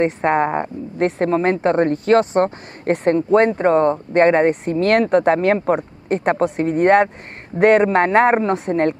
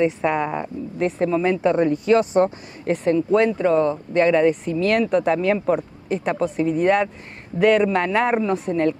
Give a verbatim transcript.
de, esa, de ese momento religioso, ese encuentro de agradecimiento también por esta posibilidad de hermanarnos en el